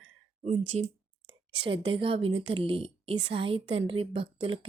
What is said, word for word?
ఉంచి శ్రద్ధగా విను తల్లి. ఈ సాయి తండ్రి భక్తులకి